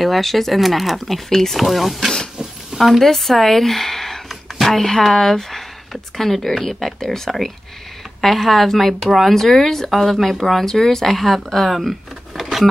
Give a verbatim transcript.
eyelashes, and then I have my face oil. On this side, I have, that's kind of dirty back there, sorry. I have my bronzers, all of my bronzers. I have um